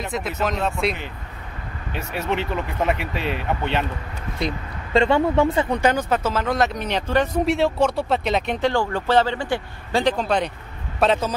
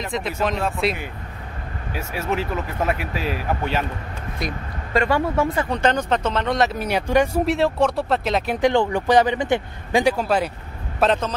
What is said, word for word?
se te pone, sí. es, es bonito lo que está la gente apoyando. Sí, pero vamos, vamos a juntarnos para tomarnos la miniatura. Es un video corto para que la gente lo, lo pueda ver. Vente, vente, compadre, para tomar.